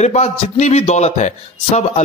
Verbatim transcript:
मेरे पास जितनी भी दौलत है सब